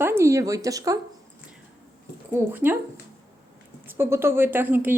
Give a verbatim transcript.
стані є витяжка, кухня з побутової техніки.